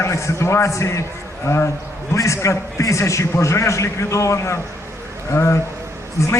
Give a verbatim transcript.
Ситуації близько тисячі пожеж ліквідовано.